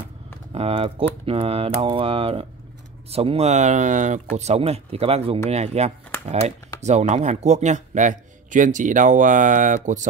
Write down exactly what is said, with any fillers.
à, cốt à, đau à, sống à, cột sống này thì các bác dùng cái này cho em. Đấy, dầu nóng Hàn Quốc nhá. Đây, chuyên trị đau à, cột sống.